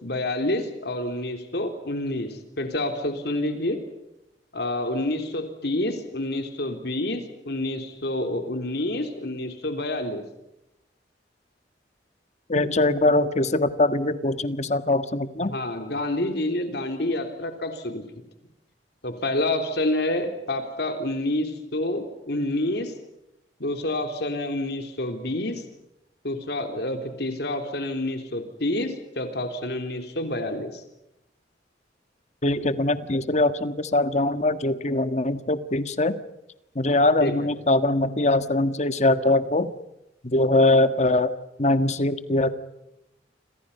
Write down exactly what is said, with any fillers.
बयालीस और उन्नीस सौ उन्नीस। फिर से ऑप्शन सुन लीजिए, उन्नीस सौ तीस, उन्नीस सौ बीस, उन्नीस सौ उन्नीस, उन्नीस सौ बयालीस। अच्छा एक बार फिर से बता दीजिए क्वेश्चन के साथ ऑप्शन अपना। हाँ, गांधी जी ने दांडी यात्रा कब शुरू की थी? तो पहला ऑप्शन है आपका उन्नीस सौ उन्नीस, दूसरा ऑप्शन है उन्नीस सौ बीस, दूसरा फिर तीसरा ऑप्शन है उन्नीस सौ तीस, चौथा ऑप्शन है उन्नीस सौ बयालीस। ठीक है, तो मैं तीसरे ऑप्शन के साथ जाऊंगा जो कि उन्नीस सौ तीस है। मुझे याद है उन्होंने साबरमती आश्रम से इस यात्रा को जो है इनिशिएट किया।